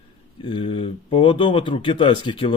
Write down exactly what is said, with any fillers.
По одометру китайських кілометрів